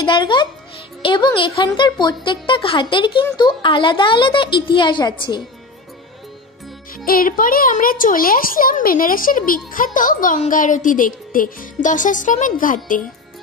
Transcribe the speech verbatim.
কেদারঘাট এবং এখানকার প্রত্যেকটা ঘাটের কিন্তু আলাদা আলাদা ইতিহাস আছে। এরপরে আমরা চলে আসলাম বেনারসের বিখ্যাত গঙ্গা আরতি দেখতে দশাশ্বমেধ ঘাটে।